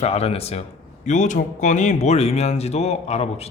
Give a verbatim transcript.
알아냈어요. 이 조건이 뭘 의미하는지도 알아봅시다.